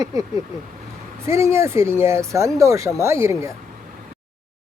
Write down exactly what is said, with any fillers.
சிரிங்க சிரிங்க சந்தோஷமாக இருங்க.